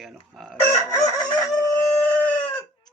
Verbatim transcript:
ano, uh,